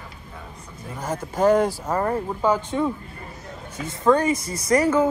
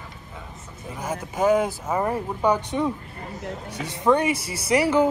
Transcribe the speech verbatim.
You're gonna have to pass. All right, what about you? She's free. She's single.